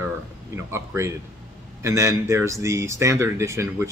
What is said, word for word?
are, you know, upgraded. And then there's the standard edition, which